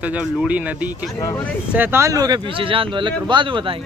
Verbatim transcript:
जब लूड़ी नदी के सैतान लोग हैं पीछे, जान दो अलग बाद में बताएंगे।